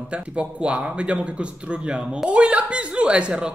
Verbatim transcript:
Tipo qua, vediamo che cosa troviamo. Oh, il lapis lazuli! Eh, si è rotto.